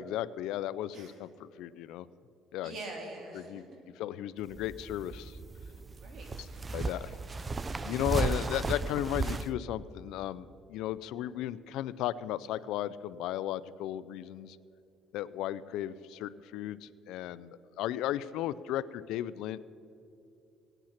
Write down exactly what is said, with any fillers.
exactly, yeah, that was his comfort food, you know? Yeah, he Yeah, yeah. or he he felt he was doing a great service Right. by that. You know, and that that kinda reminds me too of something, um, you know, so we we've been kinda talking about psychological and biological reasons that why we crave certain foods, and are you are you familiar with director David Lynch?